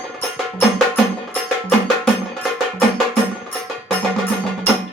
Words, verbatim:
(no speech)